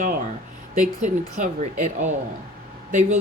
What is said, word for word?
star, they couldn't cover it at all. They really